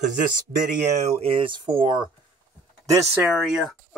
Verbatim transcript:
because this video is for this area